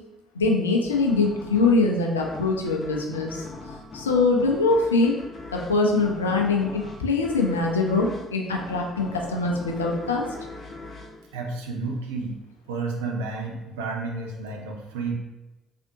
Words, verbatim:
They naturally get curious and approach your business. So, do you feel the personal branding it plays a major role in attracting customers without cost? Absolutely. Personal band- branding is like a free